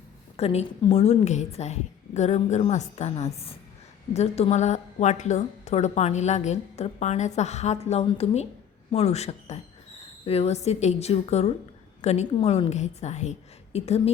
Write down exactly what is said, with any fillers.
कणिक मळून घ्यायचं आहे गरम गरम असतानाच. जर तुम्हाला वाटलं थोडं पाणी लागेल तर पाण्याचा हात लावून तुम्ही मळू शकता. व्यवस्थित एकजीव करून कणिक मळून घ्यायचं आहे. इथं मी